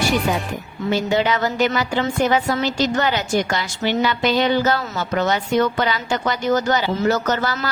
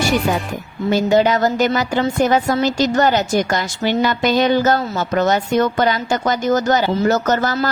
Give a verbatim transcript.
સાથે મેંદરડા વંદે માતરમ સેવા સમિતિ દ્વારા જે કાશ્મીરના પહેલગામમાં પ્રવાસીઓ પર આતંકવાદીઓ દ્વારા હુમલો કરવામાં